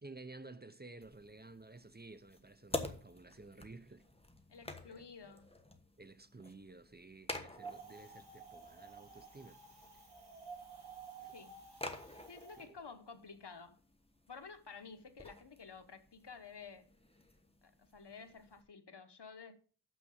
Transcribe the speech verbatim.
Engañando al tercero, relegando. Eso sí, eso me parece una confabulación horrible. El excluido. El excluido, sí. Debe ser, debe ser despojada la autoestima. Sí. Siento que es como complicado. Por lo menos para mí. Sé que la gente que lo practica debe... O sea, le debe ser fácil, pero yo de,